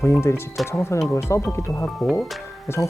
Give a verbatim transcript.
본인들이 직접 청소년복을 써보기도 하고, 청소